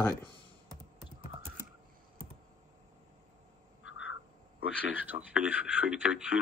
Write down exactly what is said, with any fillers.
はい。Vocês estão felizes.